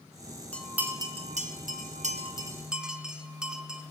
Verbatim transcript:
(no speech)